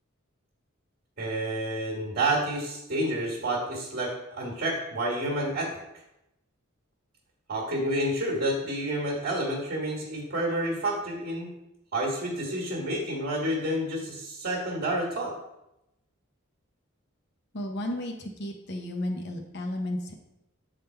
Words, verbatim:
And that is dangerous but is left unchecked by human ethic. How can we ensure that the human element remains a primary factor in high-speed decision making rather than just a secondary thought? Well, one way to keep the human el- elements